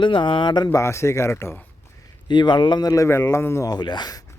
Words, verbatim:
നാടൻ ഭാഷക്കാരട്ടോ ഈ വള്ളം എന്നുള്ളത് വെള്ളം ഒന്നും ആവില്ല.